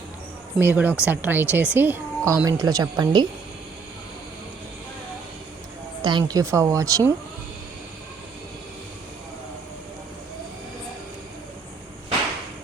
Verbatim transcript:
మీరు కూడా ఒకసారి ట్రై చేసి కామెంట్లో చెప్పండి. Thank you for watching.